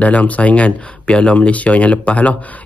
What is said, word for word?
dalam saingan Piala Malaysia yang lepas lah.